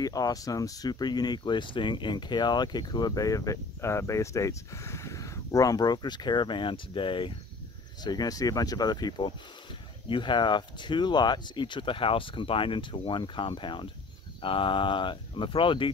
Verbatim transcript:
awesome, super unique listing in Kealakekua Bay, of, uh, Bay Estates. We're on Broker's Caravan today, so you're going to see a bunch of other people. You have two lots, each with a house combined into one compound. Uh, I'm going to put all the